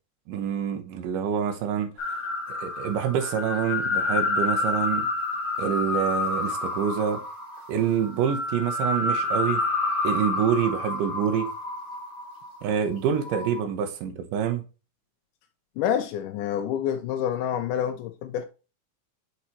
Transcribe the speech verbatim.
مم، اللي هو مثلا بحب السلمون، بحب مثلا ال- الاستاكوزا. البولتي مثلا مش قوي. البوري، بحب البوري. آه، دول تقريبا، بس انت فاهم. ماشي، هي وجهة نظر نوعا ما لو انت بتحب.